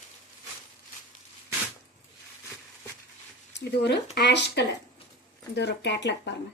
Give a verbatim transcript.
இது ஒரு ash colour. இது ஒரு கேட்லாக் பாருங்க.